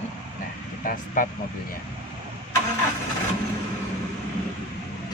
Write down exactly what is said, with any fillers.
Nah, kita start mobilnya.